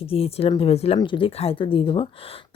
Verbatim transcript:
দিয়েছিলাম, ভেবেছিলাম যদি খাই তো দিয়ে দেবো।